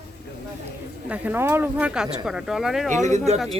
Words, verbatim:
দেখেন all over কাজ করা, ডলারের অল ওভার কাজ